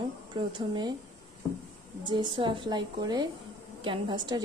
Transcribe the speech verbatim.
প্রথমে জেসো অ্যাপ্লাই করে ক্যানভাসটা